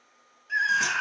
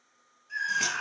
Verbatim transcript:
(no speech)